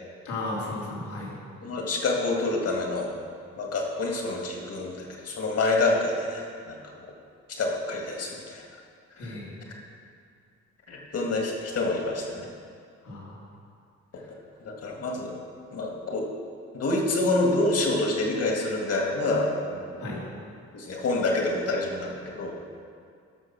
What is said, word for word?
ああ、そうそう、はい。その資格を取るための、まあ、学校にそのうち行くんだけど、その前段階でね、なんかこう、来たばっかりですみたいな。そんな人もいましたね。だからまず、まあ、こうドイツ語の文章として理解するんであれば、はい、別に本だけでも大丈夫なんだけど、